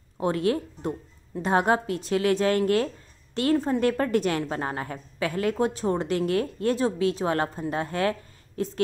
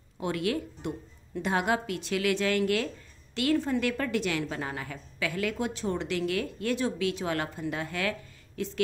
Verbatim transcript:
और ये दो। धागा पीछे ले जाएंगे, तीन फंदे पर डिजाइन बनाना है। पहले को छोड़ देंगे, ये जो बीच वाला फंदा है इसके